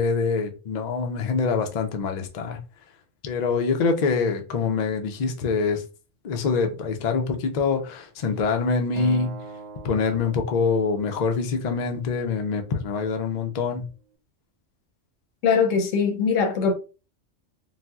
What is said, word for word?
de- no, me genera bastante malestar. Pero yo creo que, como me dijiste, es eso de aislar un poquito, centrarme en mí, ponerme un poco mejor físicamente, me, me- pues me va a ayudar un montón. Claro que sí. Mira, pero